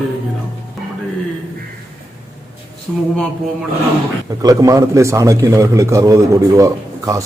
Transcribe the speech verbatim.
சுமூகமா போக மாட்டோம். கிழக்கு மாநிலத்திலே சாணக்கியன் அவர்களுக்கு அறுபது கோடி ரூபாய் காசு